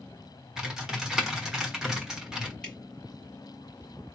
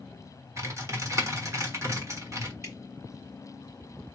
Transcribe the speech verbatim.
(no speech)